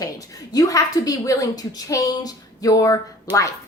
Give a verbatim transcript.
change. You have to be willing to change your life.